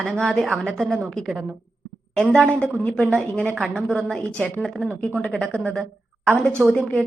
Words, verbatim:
അനങ്ങാതെ അവനെ തന്നെ നോക്കിക്കിടന്നു. എന്താണ് എന്റെ കുഞ്ഞിപ്പെണ്ണ് ഇങ്ങനെ കണ്ണം തുറന്ന് ഈ ചേട്ടനെ തന്നെ നോക്കിക്കൊണ്ട് കിടക്കുന്നത്? അവന്റെ ചോദ്യം കേട്ട്